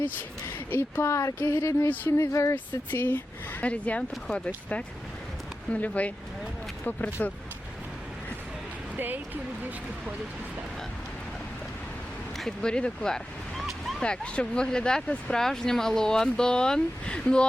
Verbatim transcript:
І парк, і Greenwich University. Меридіан проходить, так? Нульовий. Попри тут. Деякі людішки ходять ось так. Підборідок вверх. Так, щоб виглядати справжнім Лондон.